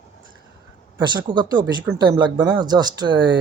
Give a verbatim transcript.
pressure cooker তো বেশিক্ষণ time লাগবে না, জাস্ট